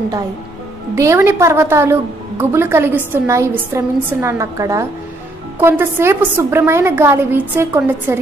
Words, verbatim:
ఉంటాయి. దేవుని పర్వతాలు గుబులు కలిగిస్తున్నాయి విశ్రమించున్నానక్కడ. కొంతసేపు శుభ్రమైన గాలి వీచే కొండ చర్య